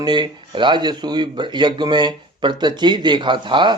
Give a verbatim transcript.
ने राजसूय यज्ञ में प्रत्यक्ष देखा था